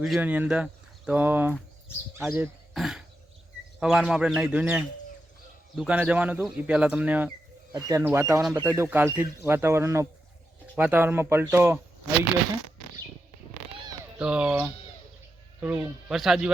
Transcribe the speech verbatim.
વિડીયોની અંદર. તો આજે સવારમાં આપણે નહીં ધોઈને દુકાને જવાનું હતું. એ પહેલાં તમને અત્યારનું વાતાવરણ બતાવી દઉં. કાલથી જ વાતાવરણનો વાતાવરણમાં પલટો આવી ગયો છે. તો થોડું વરસાદી